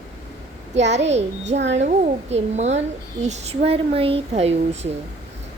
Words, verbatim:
ત્યારે જાણવું કે મન ઈશ્વરમય થયું છે.